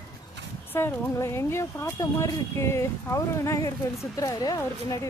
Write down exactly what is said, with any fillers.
Sir உங்களை எங்கேயோ பார்த்த மாதிரி இருக்குது. அவரும் விநாயகர் கோயில் சுற்றுறாரு. அவர் பின்னாடி